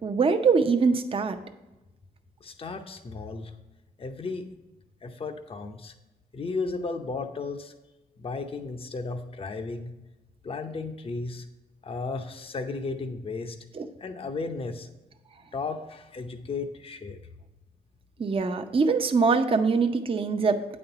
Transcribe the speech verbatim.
Where do we even start? Start small. Every effort counts. Reusable bottles, biking instead of driving, planting trees, uh, segregating waste, and awareness. Talk, educate, share. Yeah, even small community cleans up